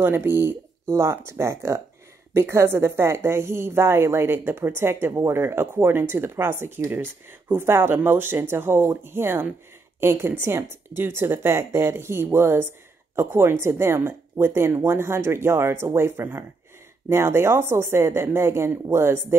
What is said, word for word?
going to be locked back up because of the fact that he violated the protective order, according to the prosecutors, who filed a motion to hold him in contempt due to the fact that he was, according to them, within one hundred yards away from her. Now, they also said that Megan was there.